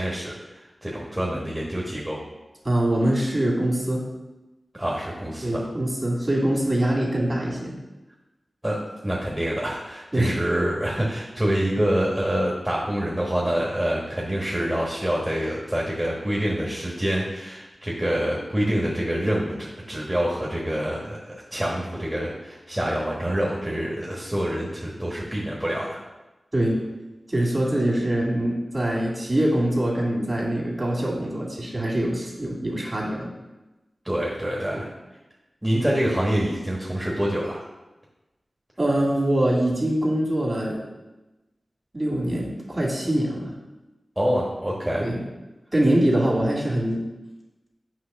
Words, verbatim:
验室这种专门的研究机构？啊、呃，我们是公司。啊，是公司的公司，所以公司的压力更大一些。呃，那肯定的，就是作为一个呃打工人的话呢，呃，肯定是要需要在在这个规定的时间、这个规定的这个任务指指标和这个强度这个下要完成任务，这是所有人是都是避免不了的。对，就是说这就是你在企业工作跟你在那个高校工作，其实还是有有有差别的。对对对，您在这个行业已经从事多久了？呃，我已经工作了六年，快七年了。哦，OK。对，跟您比的话，我还是很